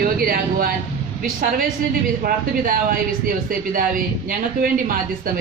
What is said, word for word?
യോഗ്യരാകുവാൻ സർവേശ്വരന്റെ വളർത്തുപിതാവായ വിശുദ്ധ ഔസേപ്പ് പിതാവേ, ഞങ്ങൾക്ക് വേണ്ടി മാധ്യസ്ഥം